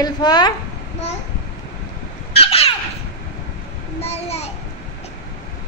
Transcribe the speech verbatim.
L for ball.